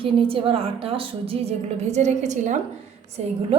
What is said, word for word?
নিচে এবার আটা সুজি যেগুলো ভেজে রেখেছিলাম সেইগুলো